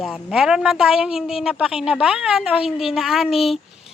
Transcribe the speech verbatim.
Yan. Meron man tayong hindi napakinabangan o hindi na ani,